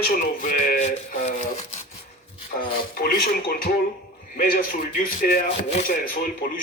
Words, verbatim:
of uh, uh, uh, pollution control, measures to reduce air, water and soil pollution.